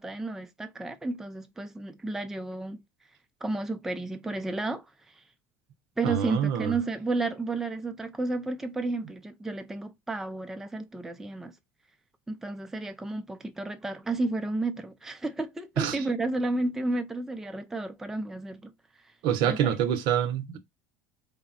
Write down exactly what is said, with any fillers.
de no destacar, entonces pues la llevo como super easy por ese lado. Pero siento que no Ah, sé, volar, volar es otra cosa porque, por ejemplo, yo, yo le tengo pavor a las alturas y demás. Entonces sería como un poquito retador. Así fuera un metro. Si fuera solamente un metro sería retador para mí hacerlo. o sea que no te Entonces, gustan.